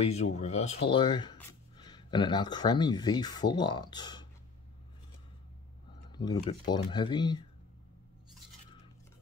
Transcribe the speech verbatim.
Diesel reverse holo, and an Alcremie V full art. A little bit bottom heavy.